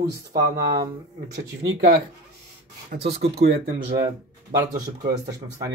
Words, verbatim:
na przeciwnikach, co skutkuje tym, że bardzo szybko jesteśmy w stanie